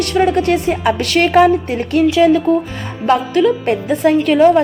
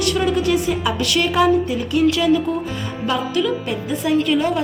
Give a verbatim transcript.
ఈశ్వరుడికి చేసే అభిషేకాన్ని తిలకించేందుకు భక్తులు పెద్ద సంఖ్యలో